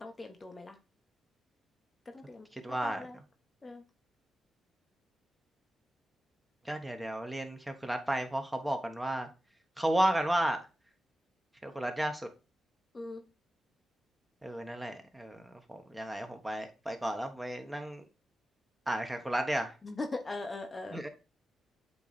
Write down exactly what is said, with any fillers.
ต้องเตรียมตัวไหมล่ะก็ต้องเตรียมคิดว่าเออก็เดี๋ยวเดี๋ยวเรียนแคลคูลัสไปเพราะเขาบอกกันว่าเขาว่ากันว่าแคลคูลัสยากสุดอืมเออนั่นแหละเออผมยังไงผมไปไปก่อนแล้วไปนั่งอ่านแคลคูลัสเดี๋ยวเออเออเออ